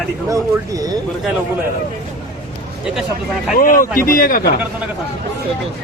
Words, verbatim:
उलटी आहे बरं काय नको एका शब्द सांगा किती आहे काका